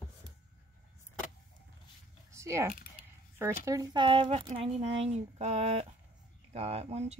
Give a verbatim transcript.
So yeah, for thirty-five ninety-nine you got you got one, two,